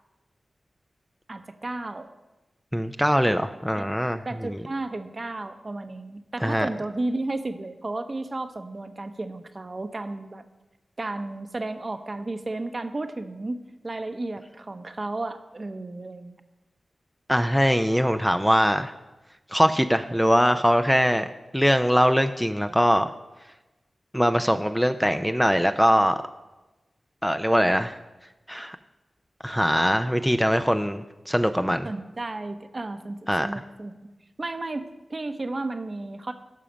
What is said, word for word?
อาจจะเก้าอืมเก้าเลยเหรออ่าแปดจุดห้าถึงเก้าประมาณนี้แต่ถ้าอ่าฮะส่วนตัวพี่พี่ให้สิบเลยเพราะว่าพี่ชอบสำนวนการเขียนของเขาการแบบการแสดงออกการพรีเซนต์การพูดถึงรายละเอียดของเขาอ่ะเอออะไรเงี้ยอ่ะถ้าอย่างนี้ผมถามว่าข้อคิดอะหรือว่าเขาแค่เรื่องเล่าเรื่องจริงแล้วก็มาผสมกับเรื่องแต่งนิดหน่อยแล้วก็เออเรียกว่าอะไรนะหาวิธีทำให้คนสนุกกับมันสนใจเออสนอ่สนุกสานุกไม่ไม่พี่คิดว่ามันมีข้อ